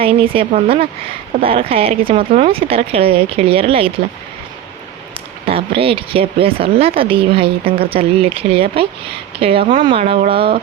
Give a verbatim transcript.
ଖାଇନି ସେ ପର୍ଯ୍ୟନ୍ତ ନା, ତ ତା'ର ଖାଇବାରେ କିଛି ମତଲବ ନାହିଁ, ସେ ତା'ର ଖେଳ ଖେଳିବାରେ ଲାଗିଥିଲା। ତାପରେ ଏଠି ଖିଆପିଆ ସରିଲା, ତ ଦୁଇ ଭାଇ ତାଙ୍କର ଚାଲିଲେ ଖେଳିବା ପାଇଁ। ଖେଳିବା କ'ଣ ମାଡ଼ ଗୋଳ